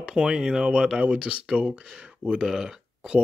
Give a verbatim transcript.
point, you know what, I would just go with a